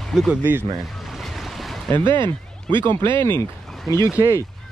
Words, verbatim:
Look at this, man. And then we complaining in U K